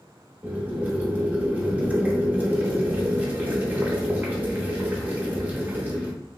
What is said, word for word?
(no speech)